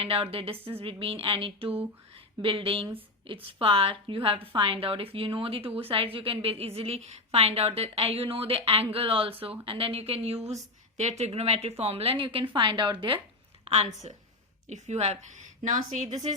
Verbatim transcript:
find out the distance between any two buildings. It's far. You have to find out. If you know the two sides, you can easily find out that uh, you know the angle also, and then you can use their trigonometric formula and you can find out their answer if you have. Now see, this is